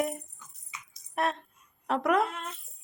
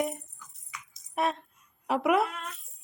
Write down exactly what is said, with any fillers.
அப்புறம்